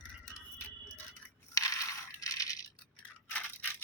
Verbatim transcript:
(no speech)